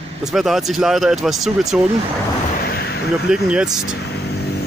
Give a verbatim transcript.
Das Wetter hat sich leider etwas zugezogen und wir blicken jetzt